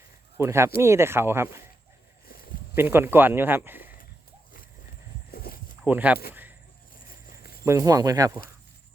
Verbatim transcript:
คุณครับมีแต่เขาครับเป็นก่อนๆอยู่ครับคุณครับเบิ่งห่วงเพื่อนครับ